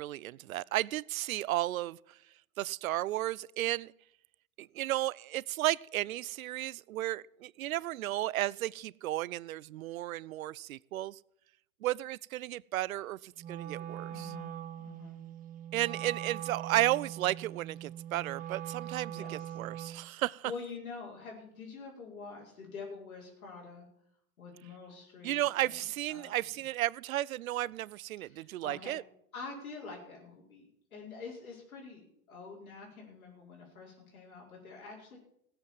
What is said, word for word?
Really into that. I did see all of the Star Wars, and, y you know, it's like any series where y you never know as they keep going and there's more and more sequels, whether it's gonna get better or if it's gonna get worse. And and and so I always like it when it gets better, but sometimes it gets Yes. worse. You know, I've seen I've seen it advertised, and no, I've never seen it. Did you like it?